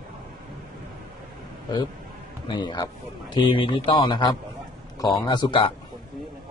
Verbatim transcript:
ปึ๊บนี่ครับทีวีดิจิตอลนะครับของอาซุกะ